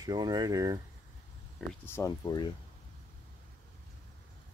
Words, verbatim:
Showing right here. Here's the sun for you.